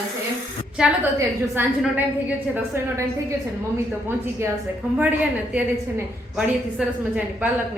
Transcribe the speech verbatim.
ચાલો તો અત્યારે જો સાંજનો ટાઈમ થઈ ગયો છે, રસોઈનો ટાઈમ થઈ ગયો છે ને મમ્મી તો પહોંચી ગયા હશે ખંભાળિયા ને. અત્યારે છે ને વાડીએથી સરસ મજાની પાલક